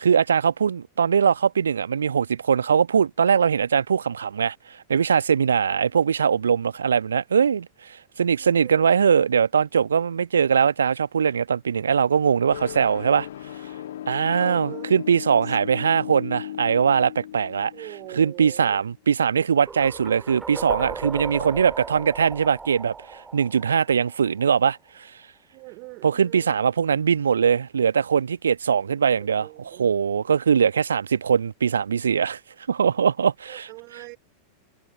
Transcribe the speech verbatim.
คืออาจารย์เขาพูดตอนที่เราเข้าปีหนึ่งอ่ะมันมีหกสิบคนเขาก็พูดตอนแรกเราเห็นอาจารย์พูดขำๆไงในวิชาเซมินาร์ไอ้พวกวิชาอบรมอะไรแบบนั้นเอ้ยสนิทสนิทกันไว้เหอะเดี๋ยวตอนจบก็ไม่เจอกันแล้วอาจารย์เขาชอบพูดเรื่องนี้ตอนปีหนึ่งไอ้เราก็งงด้วยว่าเขาแซวใช่ป่ะอ้าวขึ้นปีสองหายไปห้าคนนะไอ้ก็ว่าแล้วแปลกๆแล้วโอ้ขึ้นปีสามปีสามนี่คือวัดใจสุดเลยคือปีสองอ่ะคือมันยังมีคนที่แบบกระท่อนกระแท่นใช่ป่ะเกรดแบบหนึ่งจุดห้าแต่ยังฝืนนึกออกป่ะอืมอืมพอขึ้นปีสามมาพวกนั้นบินหมดเลยเหลือแต่คนที่เกรดสองขึ้นไปอย่างเดียวโอ้โหก็คือเหลือแค่สามสิบคนปีสามปีสี่อะ โหดจังเลย